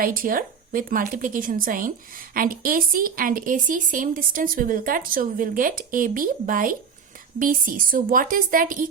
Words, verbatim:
right here with multiplication sign, and A C and A C same distance we will cut, so we will get A B by B C. So what is that equal